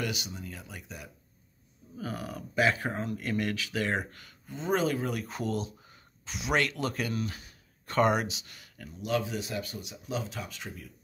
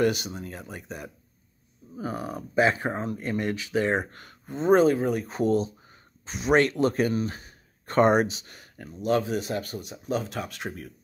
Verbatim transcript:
this, and then you got like that uh, background image there. Really, really cool. Great looking cards, and love this episode. Love Topps Tribute.